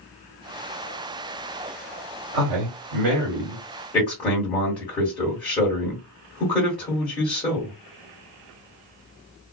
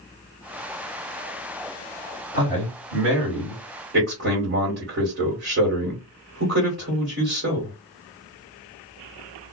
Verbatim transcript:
I, Mary, exclaimed Monte Cristo, shuddering. Who could have told you so?